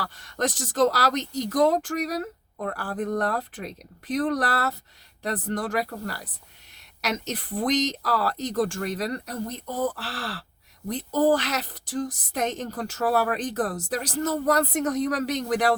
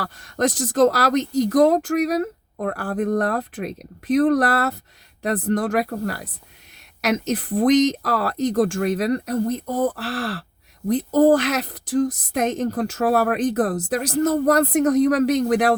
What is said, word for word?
Let's just go. Are we ego-driven or are we love-driven? Pure love does not recognize. And if we are ego-driven, and we all are, we all have to stay in control of our egos. There is no one single human being without